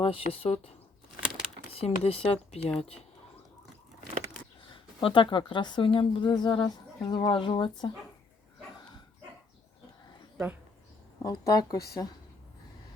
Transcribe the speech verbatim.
шістсот сімдесят п'ять. Отака красуня буде зараз зважуватися. Так. Отак ось.